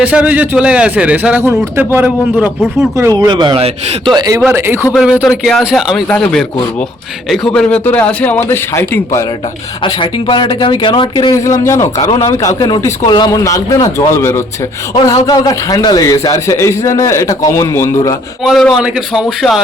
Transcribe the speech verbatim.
Racer ওই যে চলে গেছে, রেসার এখন উঠতে পারে বন্ধুরা, ফুটফুট করে উড়ে বেড়ায়। তো এইবার এই খোপের ভেতরে কে আছে আমি তাকে বের করব। এই খোপের ভেতরে আছে আমাদের শাইটিং পায়রাটা। আর শাইটিং পায়রাটাকে আমি কেন আটকে রেখেছিলাম জানো? কারণ আমি কালকে নোটিস করলাম ওর নাক দিয়ে না জল বেরোচ্ছে, ওর হালকা হালকা ঠান্ডা লেগেছে। আর সে এই সিজনে এটা কমন বন্ধুরা। তোমাদেরও অনেকের সমস্যা